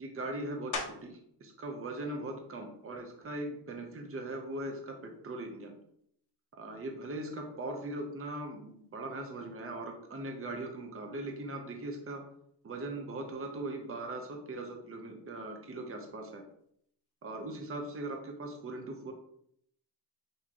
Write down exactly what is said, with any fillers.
ये गाड़ी है बहुत छोटी, इसका वजन है बहुत कम, और इसका एक बेनिफिट जो है वो है इसका पेट्रोल इंजन। आ, ये भले इसका पावर फिगर उतना बड़ा ना समझ में आया और अन्य गाड़ियों के मुकाबले, लेकिन आप देखिए इसका वजन बहुत होगा तो वही बारह सौ तेरह सौ किलो में- आ, किलो के आसपास है। और उस हिसाब से अगर आपके पास फोर इंटू फोर